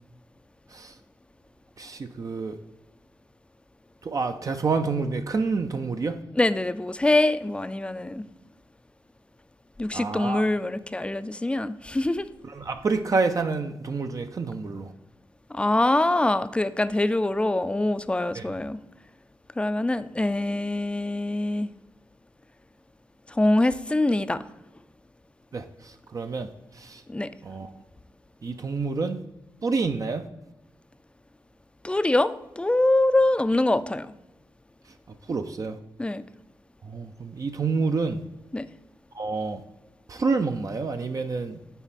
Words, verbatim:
혹시 그 도, 아 제가 좋아하는 동물 중에 큰 동물이요? 네네네 뭐 새 뭐 아니면은 육식 아 동물 뭐 이렇게 알려주시면 그럼 아프리카에 사는 동물 중에 큰 동물로. 아 그 약간 대륙으로 오 좋아요 네. 좋아요. 그러면은 에 정했습니다. 네. 그러면 네 어, 이 동물은 뿔이 있나요? 뿔이요? 뿔은 없는 것 같아요. 아, 뿔 없어요. 네 어, 그럼 이 동물은 네. 어, 풀을 먹나요? 아니면은